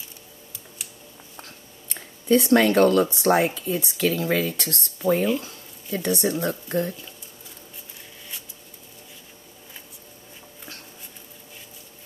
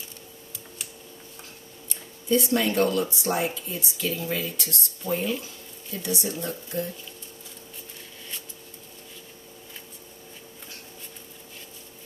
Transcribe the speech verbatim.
This mango looks like it's getting ready to spoil. It doesn't look good.